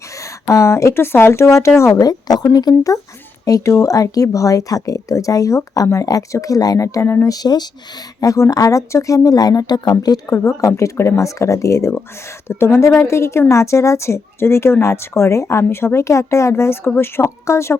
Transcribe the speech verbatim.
একটু salt water হবে তখনই কিন্তু একটু আর কি ভয় থাকে। তো যাই হোক, আমার এক চোখে লাইনার টানানো শেষ। এখন আর এক চোখে আমি লাইনারটা কমপ্লিট করব, কমপ্লিট করে মাস্কারা দিয়ে দেব। তো তোমাদের বাড়িতে কি কেউ নাচের আছে? যদি কেউ নাচ করে, আমি সবাইকে একটাই অ্যাডভাইস করব, সকাল সকাল